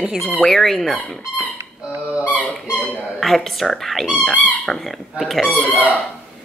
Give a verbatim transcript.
and he's wearing them. Oh, okay, I got it. I have to start hiding them from him because